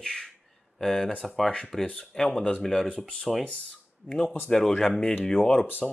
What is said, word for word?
é, nessa faixa de preço é uma das melhores opções. Não considero hoje a melhor opção,